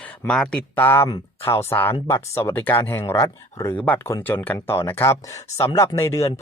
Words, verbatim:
มาติดตามข่าวสารบัตรสวัสดิการแห่งรัฐหรือบัตรคนจนกันต่อนะครับสำหรับในเดือน